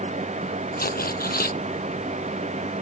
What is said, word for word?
(no speech)